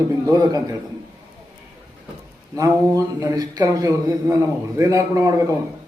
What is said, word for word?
ಬಿಂದೋಬೇಕಂತ ಹೇಳ್ತಾನೆ. ನಾವು ನನ್ನ ಇಷ್ಟ ಕಲಂಶ ಹೃದಯದಿಂದ ನಮ್ಮ ಹೃದಯನ ಅರ್ಪಣೆ ಮಾಡ್ಬೇಕು ಅವನು.